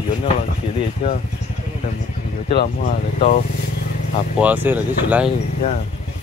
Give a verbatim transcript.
有那là chỉ liệt chưa là một nhiều chứ làm hoa là to à bò xe là cái sủi lai nha